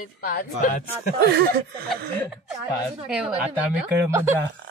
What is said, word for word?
पाच पाच आता आम्ही कळमत